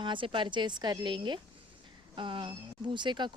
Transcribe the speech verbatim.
वहाँ से परचेज़ कर लेंगे। भूसे का